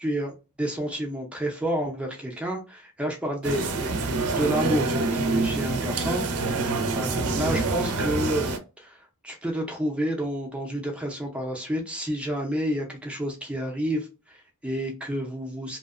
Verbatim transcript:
tu as des sentiments très forts envers quelqu'un, et là je parle des de l'amour chez chez un garçon, là je pense que tu peux te trouver dans dans une dépression par la suite si jamais il y a quelque chose qui arrive et que vous vous